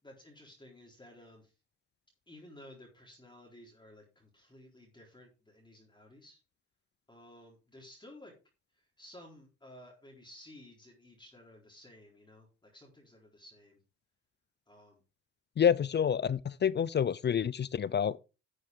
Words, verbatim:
that's interesting is that um, even though their personalities are like completely different, the innies and outies, um, there's still like some uh, maybe seeds in each that are the same, you know, like some things that are the same. Um, Yeah, for sure. And I think also what's really interesting about